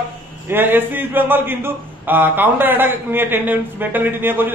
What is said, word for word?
SC east Bengal কিন্তু counter attack নিয়ে tendency mentality নিয়ে করছে।